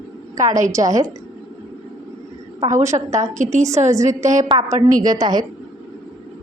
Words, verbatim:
काढायचे आहेत. पाहू शकता किती सहजरित्या हे पापड निघत आहेत.